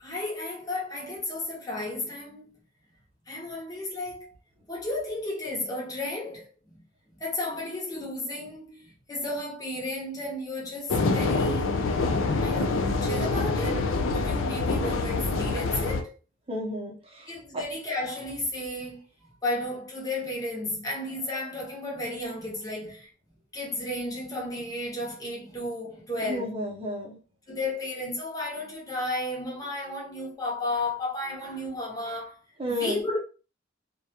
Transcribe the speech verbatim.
I I got I get so surprised. I'm I'm always like, what do you think it is? A trend that somebody is losing his or her parent and you're just very, I don't know, chill about it? Or you maybe want to experience it? Mm-hmm. Kids very casually say why don't to their parents, and these I'm talking about very young kids, like kids ranging from the age of eight to twelve, Mm-hmm. to their parents, oh, why don't you die? Mama, I want new papa. Papa, I want new mama. We Hmm. would